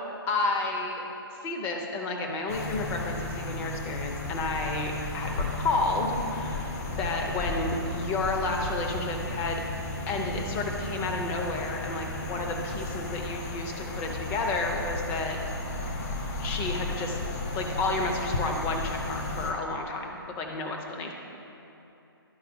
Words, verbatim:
I see this, and again, my only frame of reference is even your experience, and I had recalled that when your last relationship had ended, it sort of came out of nowhere, and like one of the pieces that you used to put it together was that she had just, like all your messages were on one check mark for a long time, with like no explanation.